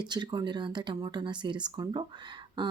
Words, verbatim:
ಹೆಚ್ಚಿಟ್ಕೊಂಡಿರೋಂಥ ಟೊಮೊಟೊನ ಸೇರಿಸ್ಕೊಂಡು